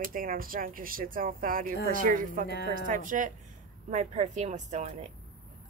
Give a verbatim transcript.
thinking I was drunk, your shit's all foul, your purse, oh, here's your fucking no. purse type shit. My perfume was still in it.